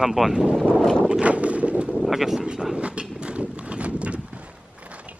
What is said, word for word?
한번 보도록 하겠습니다.